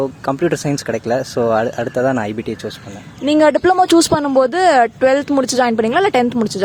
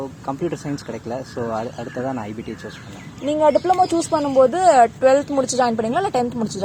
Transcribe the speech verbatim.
Computer science கிடைக்கல, so அடுத்ததான் நான் ஐபிடிஐ சூஸ் பண்ணேன். நீங்கள் டிப்ளமோ சூஸ் பண்ணும்போது டுவெல்த் முடிச்சு ஜாயின் பண்ணீங்களா இல்லை டென்த் முடிச்சு